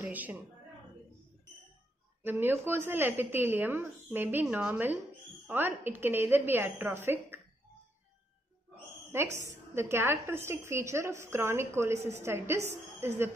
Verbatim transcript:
The mucosal epithelium may be normal or it can either be atrophic. Next, the characteristic feature of chronic cholecystitis is the